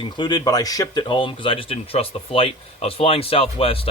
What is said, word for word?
included, but I shipped it home because I just didn't trust the flight. I was flying Southwest.